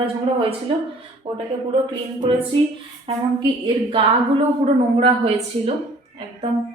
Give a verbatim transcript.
ঝগড়া হয়েছিল ওটাকে পুরো ক্লিন করেছি, এমনকি এর গাগুলো পুরো নোংরা হয়েছিল একদম।